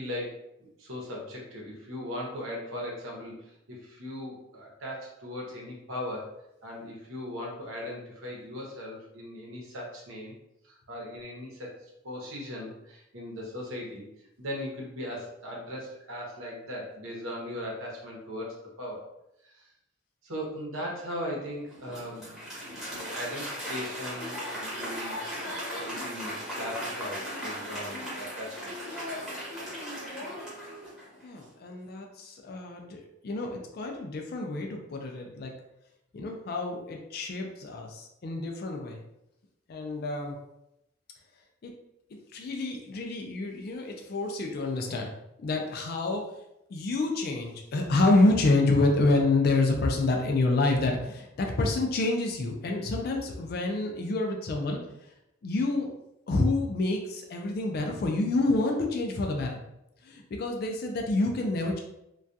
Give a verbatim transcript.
like so subjective. If you want to add, for example, if you attach towards any power, and if you want to identify yourself in any such name or in any such position in the society, then you could be as addressed as like that based on your attachment towards the power. So mm, that's how I think um, identification can be can be classified based on attachment. Yeah, and that's uh, d- you know, it's quite a different way to put it. It like, you know, how it shapes us in different way, and um, it it really really you you know, it forces you to understand that how you change, how you change with when there's a person that in your life that that person changes you. And sometimes when you are with someone, you who makes everything better for you, you want to change for the better, because they said that you can never